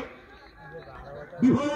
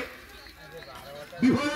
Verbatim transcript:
বিভা